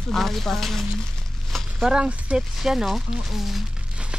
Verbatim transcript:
So, apat. Parang, parang set siya, no? Oo.